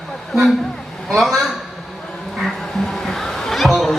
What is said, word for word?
หนึ่งร้องนะ